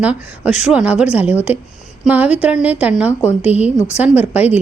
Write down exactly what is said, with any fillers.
ना अश्रू अनावर झाले होते. महावितरणने त्यांना कोणतीही नुकसान भरपाई दिली